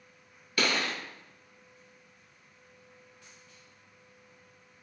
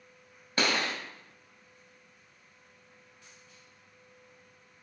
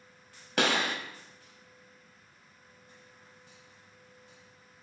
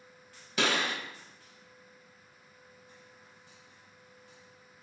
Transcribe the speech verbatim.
(no speech)